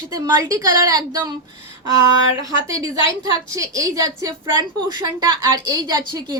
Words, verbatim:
সাথে multi colour একদম, আর হাতে ডিজাইন থাকছে। এই যাচ্ছে ফ্রন্ট পোর্শনটা আর এই যাচ্ছে কি